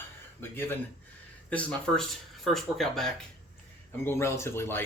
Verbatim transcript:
But given this is my first first workout back, I'm going relatively light.